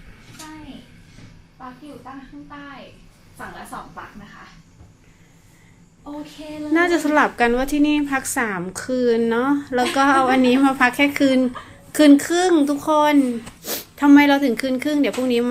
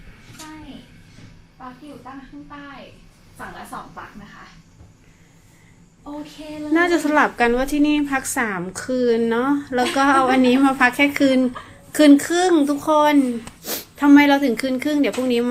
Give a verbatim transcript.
ใช่ปลั๊กอยู่ใต้ข้างใต้ฝั่งละสองปลั๊กนะคะโอเคเลยน่าจะสลับกันว่าที่นี่พักสามคืนเนาะแล้วก็เอาอันนี้มาพักแค่คืนคืนครึ่งทุกคนทำไมเราถึงคืนครึ่งเดี๋ยวพรุ่งนี้